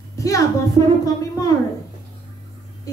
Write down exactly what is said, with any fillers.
kí àbọ̀ forúkọ mímọ́ rẹ̀